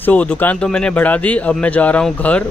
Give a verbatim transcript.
सो so, दुकान तो मैंने बढ़ा दी, अब मैं जा रहा हूँ घर।